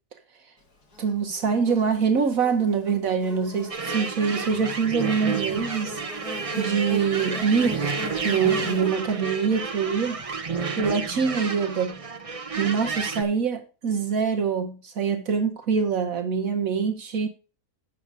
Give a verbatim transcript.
Tu sai de lá renovado, na verdade. Eu não sei se tu sentiu isso, eu já fiz algumas vezes de ir no- numa academia que eu ia, e lá tinha yoga. E nossa, eu saía zero, saía tranquila. A minha mente